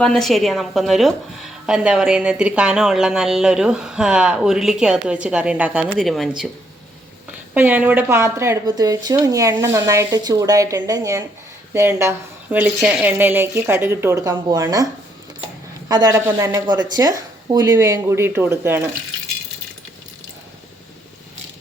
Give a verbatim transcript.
എന്നാൽ ശരിയാണ്, നമുക്കൊന്നൊരു എന്താ പറയുന്നത് ഇത്തിരി കനമുള്ള നല്ലൊരു ഉരുളിക്കകത്ത് വെച്ച് കറി ഉണ്ടാക്കാമെന്ന് തീരുമാനിച്ചു. അപ്പോൾ ഞാനിവിടെ പാത്രം അടുപ്പത്ത് വെച്ചു. ഇനി എണ്ണ നന്നായിട്ട് ചൂടായിട്ടുണ്ട്. ഞാൻ ഇതേണ്ട വെളിച്ച എണ്ണയിലേക്ക് കടുക് ഇട്ട് കൊടുക്കാൻ പോവാണ്. അതോടൊപ്പം തന്നെ കുറച്ച് ഉലുവയും കൂടി ഇട്ട് കൊടുക്കുകയാണ്.